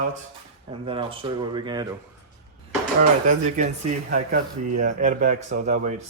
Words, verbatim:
out, and then I'll show you what we're gonna do. Alright, as you can see, I cut the uh, airbag so that way it's